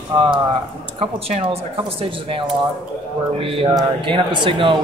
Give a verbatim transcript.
uh, a couple channels, a couple stages of analog where we uh, gain up the signal.